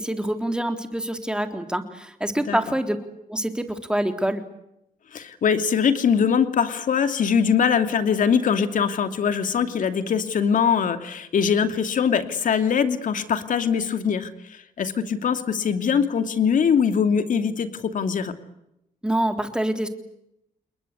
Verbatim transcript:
Essayer de rebondir un petit peu sur ce qu'il raconte, hein. Est-ce que parfois il D'accord. demande comment c'était pour toi à l'école? Ouais, c'est vrai qu'il me demande parfois si j'ai eu du mal à me faire des amis quand j'étais enfant. Tu vois? Je sens qu'il a des questionnements, heu et j'ai l'impression, beh, que ça l'aide quand je partage mes souvenirs. Est-ce que tu penses que c'est bien de continuer ou il vaut mieux éviter de trop en dire? Non, partager tes